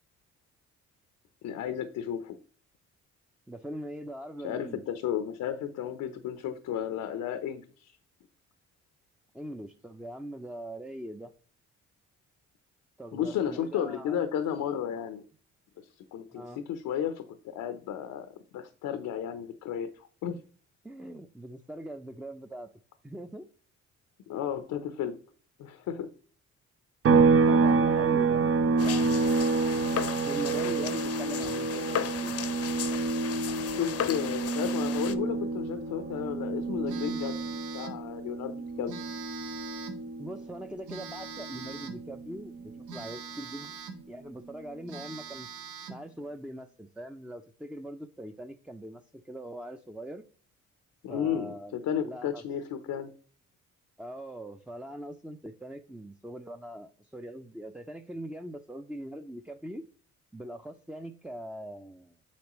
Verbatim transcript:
عايزك تشوفه. ده فيلم ايه ده، عربي مش ولا عارف انت انجلش؟ شو مش عارف انت ممكن تكون شفته ولا لا. لا، انجلش. انجلش، طب يا عم ده رايق ده. طب ده بص، انا اسمه ايه شفته ده؟ قبل كده كذا مرة يعني، بس كنت اه. نسيته شوية، فكنت قاعد ب... بسترجع يعني ذكرياته. بتسترجع الذكريات بتاعتك. اه، بتاعت الفيلم. طب يا عم حلو ده، يعني فيلم رايق يعني، بيتكلم عن ايه كده؟ كنت مش عارف، ما هقوله لك، كنت مش عارف اتفرجت عليه ولا لا. اسمه ذا جريت جاتسبي بتاع ليوناردو دي كابريو. بص، هو انا كده كده بعشق ليوناردو دي كابريو، بشوف له حاجات كتير جدا. يعني بتفرج عليه من ايام ما كان كان عيل صغير بيمثل، فاهم؟ لو تفتكر برضو في تايتانيك كان بيمثل كده وهو عيل صغير. ف امم تيتانيك لا انا وكاتش مي اف يو كان. اه فلا انا اصلا تايتانيك من صغري، وانا سوري قصدي تايتانيك فيلم جامد، بس قصدي ليوناردو دي كابريو بالاخص يعني ك